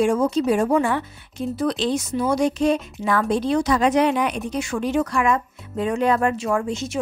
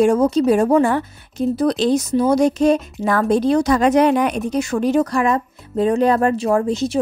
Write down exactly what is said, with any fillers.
বেরোবো কি বেরোবো না, কিন্তু এই স্নো দেখে না বেরিয়েও থাকা যায় না, এদিকে শরীরও খারাপ, বেরোলে আবার জ্বর বেশি